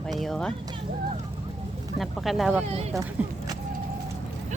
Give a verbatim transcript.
Kayo, ha? Napakalawak nito.